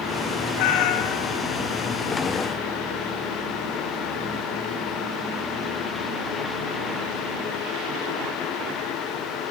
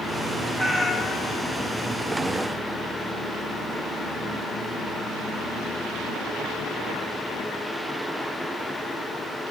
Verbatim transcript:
(no speech)